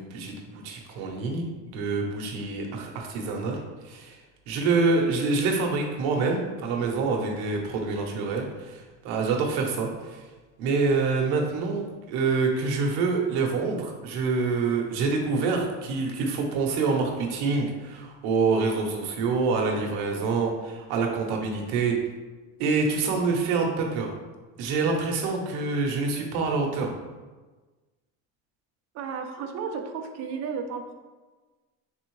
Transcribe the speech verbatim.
petite boutique en ligne de bougies ar- artisanales. Je, le, je, les je les fabrique moi-même à la maison avec des produits naturels. Bah, j'adore faire ça. Mais euh, maintenant euh, que je veux les vendre, je, j'ai découvert qu'il qu'il faut penser au marketing, aux réseaux sociaux, à la livraison, à la comptabilité. Et tout ça me fait un peu peur. J'ai l'impression que je ne suis pas à la hauteur. Euh, franchement, je trouve que l'idée de ton